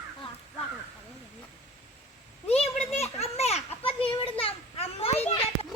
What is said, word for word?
നീ ഇവിടുന്ന് അമ്മയാ, അപ്പൊ നീ ഇവിടുന്ന് അമ്മ